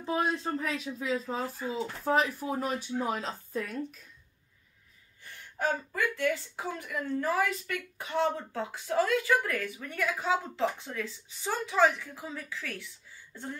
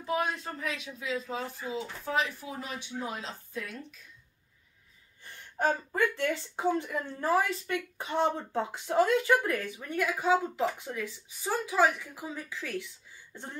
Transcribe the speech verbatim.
Buy this from H and V as well for thirty-four ninety-nine, I think. Um, with this, it comes in a nice big cardboard box. The only trouble is, when you get a cardboard box like this, sometimes it can come with crease. There's a